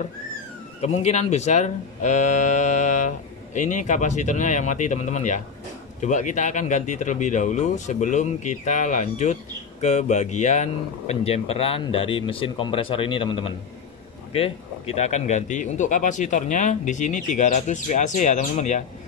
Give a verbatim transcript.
kemungkinan besar eh, ini kapasitornya yang mati teman-teman ya. Coba kita akan ganti terlebih dahulu sebelum kita lanjut ke bagian penjemperan dari mesin kompresor ini teman-teman. Oke, kita akan ganti. Untuk kapasitornya di sini tiga ratus watt ya teman-teman ya.